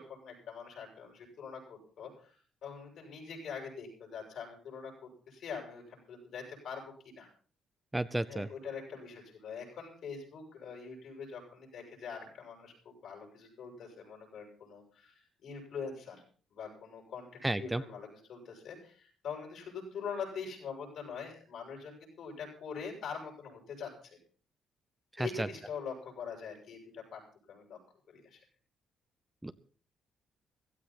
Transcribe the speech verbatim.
যখন একটা মানুষ আরেকটা মানুষের তুলনা করত, তখন কিন্তু নিজেকে আগে দেখতো যে আচ্ছা আমি তুলনা করতেছি, আমি ওইখান পর্যন্ত যাইতে পারবো কিনা? আচ্ছা, আচ্ছা। হ্যাঁ, ওইটার একটা বিষয় ছিল। এখন Facebook, আ YouTube এ যখনই দেখে যে আরেকটা মানুষ খুব ভালো কিছু চলতেছে, মনে করেন কোন ইনফ্লুয়েন্সার বা কোন কনটেন্ট হ্যাঁ, একদম। ক্রিয়েটর ভালো কিছু চলতেছে, তখন কিন্তু শুধু তুলনাতেই সীমাবদ্ধ নয়, মানুষজন কিন্তু ওইটা করে তার মতন হতে চাচ্ছে। এই আচ্ছা, আচ্ছা। জিনিসটাও লক্ষ্য করা যায় আরকি। এই দুই টা পার্থক্য আমি লক্ষ্য করি আসলে।